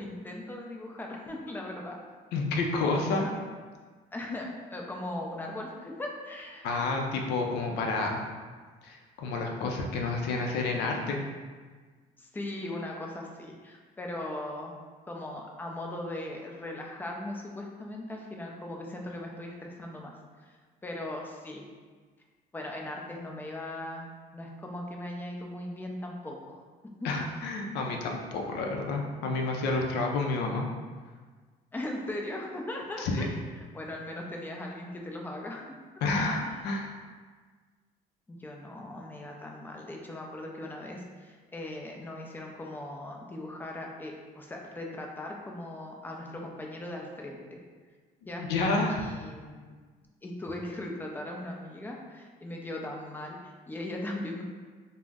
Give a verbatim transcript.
intento de dibujar, la verdad. ¿Qué cosa? Eh, Como un árbol. Ah, tipo como para, como las cosas que nos hacían hacer en arte. Sí, una cosa así, pero como a modo de relajarme supuestamente, al final como que siento que me estoy estresando más. Pero sí, bueno, en artes no me iba, no es como que me haya ido muy bien tampoco. A mí tampoco, la verdad. A mí me hacía los trabajos mi mamá. ¿En serio? Sí. Bueno, al menos tenías a alguien que te los haga. Yo no me iba tan mal. De hecho, me acuerdo que una vez eh, nos hicieron como dibujar, a- eh, o sea, retratar como a nuestro compañero de al frente, ¿ya? ¿Ya? Y, y tuve que retratar a una amiga y me quedó tan mal. Y ella también.